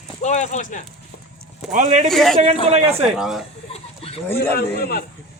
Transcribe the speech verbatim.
Already বিশ second চলে গেছে।